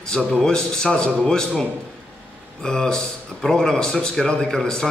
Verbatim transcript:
sa zadovoljstvom programa Srpske radikalne stranke